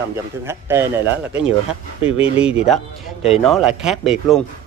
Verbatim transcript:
Dòng thương hát tê này đó là cái nhựa hát pê vê ly gì đó thì nó lại khác biệt luôn.